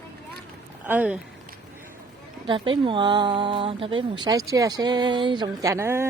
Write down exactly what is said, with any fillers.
ừ rồi với mùa rồi với mùa sai chia sẽ rồng chả nó